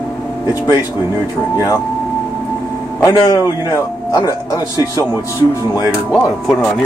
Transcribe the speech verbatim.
it's basically Nutren, you know. I know, you know, I'm gonna I'm gonna say something with Susan later. Well, I'm gonna put it on here.